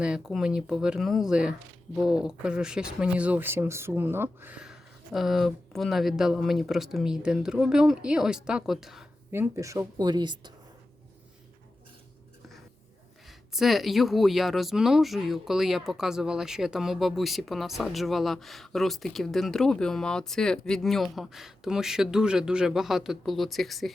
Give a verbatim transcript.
яку мені повернули, бо, кажу, щось мені зовсім сумно. Вона віддала мені просто мій дендробіум, і ось так от він пішов у ріст. Це його я розмножую, коли я показувала, що я там у бабусі понасаджувала ростиків дендробіума, а оце від нього. Тому що дуже-дуже багато було цих всіх